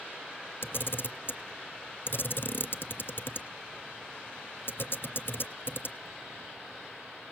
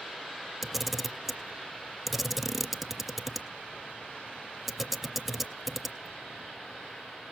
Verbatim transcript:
(no speech)